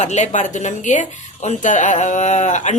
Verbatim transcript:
ಬರಲೇಬಾರದು. ನಮ್ಗೆ ಒಂಥರ